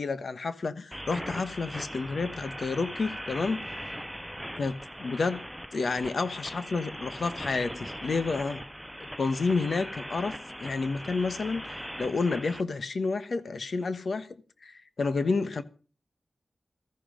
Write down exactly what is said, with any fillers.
لك عن حفلة رحت حفلة في اسكندرية بتاعت كايروكي. تمام. كانت بجد يعني أوحش حفلة رحتها في حياتي. ليه بقى؟ التنظيم هناك كان قرف. يعني المكان مثلا لو قلنا بياخد عشرين واحد عشرين ألف واحد، كانوا جايبين